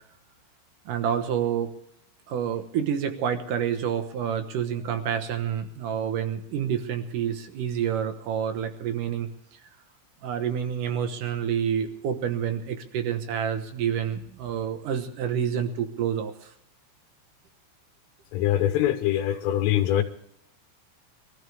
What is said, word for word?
And also uh, it is a quiet courage of uh, choosing compassion uh, when indifferent feels easier, or like remaining uh, remaining emotionally open when experience has given uh, us a reason to close off. Yeah, definitely. I thoroughly enjoyed